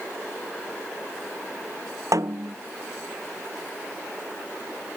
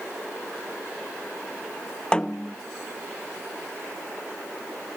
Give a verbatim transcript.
(no speech)